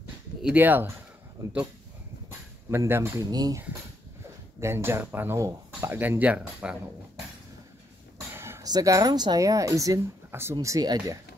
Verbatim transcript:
ideal untuk mendampingi Ganjar Pranowo, Pak Ganjar Pranowo. Sekarang saya izin asumsi aja,